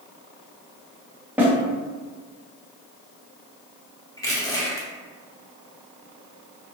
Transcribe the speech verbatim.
(no speech)